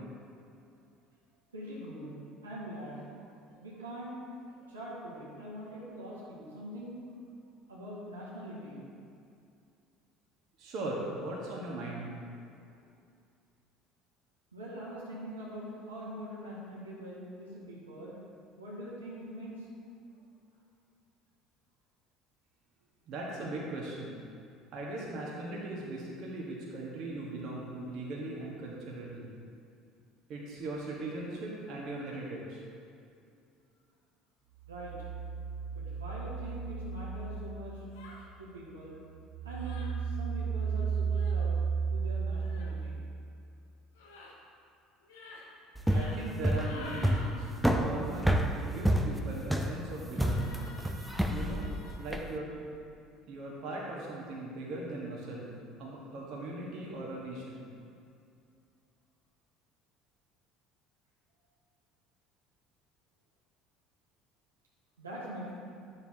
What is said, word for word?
Pretty good. I'm glad. We can't chat today. I wanted to ask you something about nationality. Sure, what's on your mind? Well, I was thinking about how important nationality will is in people. What do you think it means? That's a big question. I guess nationality is basically which country you belong to legally and culturally. It's your citizenship and your heritage. Right. But why do you think it matters so much to people? I mean, some people are super proud to their nationality. I think there are many reasons. For one, it gives people a sense of belonging. You know, like you're, you're part of something bigger than yourself, a, a community or a nation. That's nice.